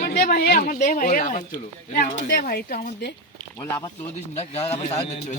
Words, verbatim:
দে ভাই, আমার দে ভাই, আমার দে ভাই, একটু আমার দে। বল আবার তুলে দিস না, যা আবার তাই দিচ্ছি।